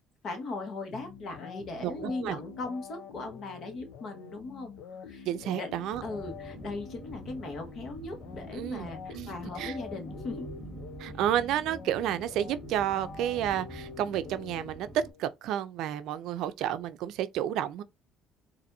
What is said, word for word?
Phản hồi, hồi đáp lại để Đúng ghi rồi. nhận công sức của ông bà đã giúp mình, đúng hông? Chính Thì xác đó đó. ừ, đây chính là cái mẹo khéo nhất để Ừm. mà hòa hợp với gia đình. Ờ, nó nó, kiểu là, nó sẽ giúp cho cái, a, công việc trong nhà mình nó tích cực hơn và mọi người hỗ trợ mình cũng sẽ chủ động hơn.